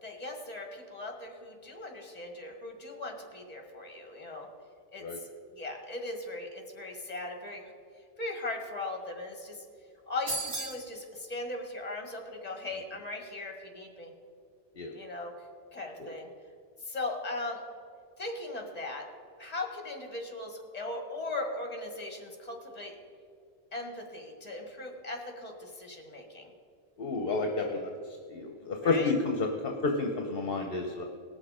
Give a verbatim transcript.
that yes, there are people out there who do understand you, who do want to be there for you. You know, it's right. yeah, it is very, it's very sad and very, very hard for all of them. And it's just all you can do is just stand there with your arms open and go, "Hey, I'm right here if you need me." Yeah. You know, kind of thing. So, um, thinking of that, how can individuals or, or organizations cultivate empathy to improve ethical decision making? Ooh, I like that one. That's, you know, the first right? thing that comes up, first thing that comes to my mind is. Uh,